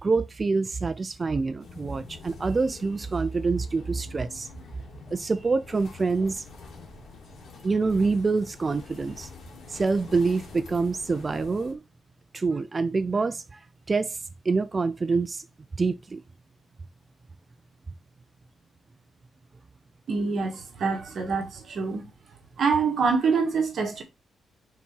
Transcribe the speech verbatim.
growth feels satisfying, you know, to watch, and others lose confidence due to stress. Uh, Support from friends, you know, rebuilds confidence. Self-belief becomes survival tool, and Big Boss tests inner confidence deeply. Yes, that's that's true. And confidence is tested